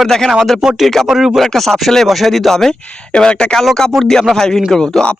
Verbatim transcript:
দেখেন আমাদের পট্টির কাপড়ের উপর একটা সাবশেলাই বসাই দিতে হবে। এবার একটা কালো কাপড় দিয়ে আমরা ফাইভ ইন করবো। তো